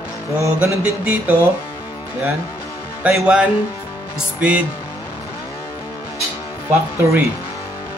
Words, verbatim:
So, ganun din dito. Ayan. Taiwan Speed Factory.